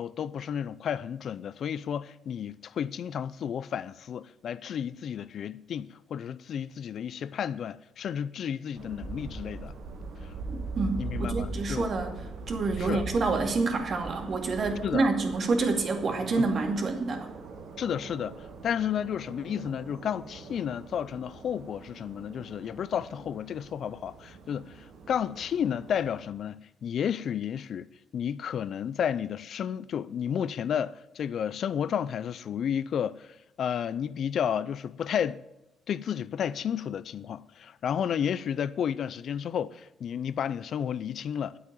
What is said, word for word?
都不是那种快很准的，所以说你会经常自我反思，来质疑自己的决定，或者是质疑自己的一些判断，甚至质疑自己的能力之类的。嗯，你明白吗？我觉得你说的就是有点说到我的心坎上了。我觉得那只能说这个结果还真的蛮准的。是的，是的，但是呢，就是什么意思呢？就是杠 T 呢造成的后果是什么呢？就是也不是造成的后果，这个说法不好，就是杠 T 呢代表什么呢？也许也许你可能在你的生就你目前的这个生活状态是属于一个呃你比较就是不太对自己不太清楚的情况，然后呢，也许在过一段时间之后，你你把你的生活厘清了。